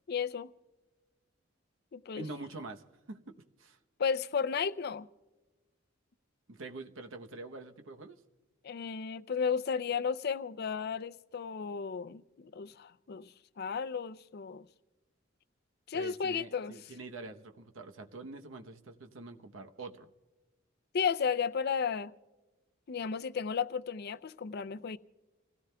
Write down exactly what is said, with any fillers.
Y eso. Y Eh, No pues, mucho más. pues Fortnite no. ¿Te gu- ¿Pero te gustaría jugar ese tipo de juegos? Eh, pues me gustaría, no sé, jugar esto, los, los Halos, los... Sí, esos Pues sí, ne- sí, sí jueguitos. necesitarías otro computador. O sea, tú en ese momento sí estás pensando en comprar otro. Sí, o sea, ya para, digamos, si tengo la oportunidad, pues comprarme jueguitos.